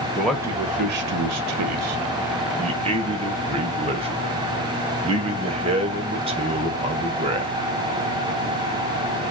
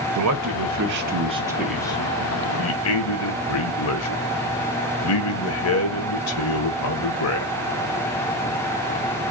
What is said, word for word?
collected the fish to his taste, and he ate it at great pleasure, leaving the head and the tail upon the ground.